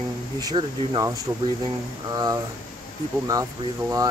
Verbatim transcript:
Be sure to do nostril breathing. Uh, people mouth breathe a lot.